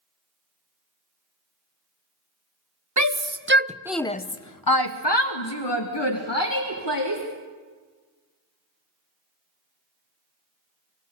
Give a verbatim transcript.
Mister Penis, I found you a good hiding place.